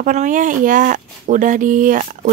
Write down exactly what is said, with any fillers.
apa namanya ya udah di